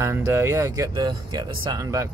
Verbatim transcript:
and uh, yeah, get the get the Saturn back